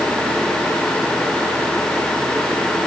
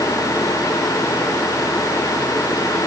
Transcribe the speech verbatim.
(no speech)